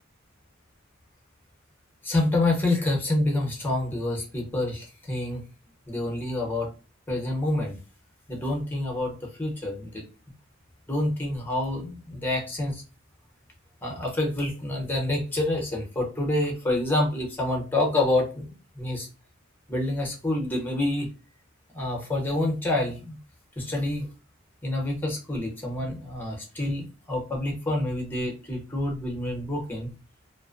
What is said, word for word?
Sometimes I feel corruption becomes strong because people think they only about present moment. They don't think about the future. They don't think how the actions uh, affect will, the next generation. For today, for example, if someone talk about means building a school, they maybe uh, for their own child to study in a weaker school. If someone uh, steal our public fund, maybe they treat road will be broken